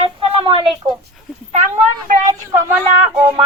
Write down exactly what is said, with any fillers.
আসসালামু আলাইকুম। টাঙ্গন ব্রাঞ্চ কমলা ও